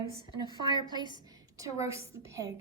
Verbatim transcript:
and a fireplace to roast the pig.